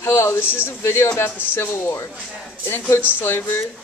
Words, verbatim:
Hello, this is a video about the Civil War. It includes slavery,